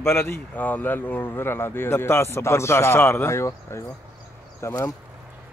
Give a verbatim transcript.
بلدي اه اللي هي الاولوفيرا العاديه ده بتاع الصبار بتاع الشعر ده. ايوه ايوه تمام.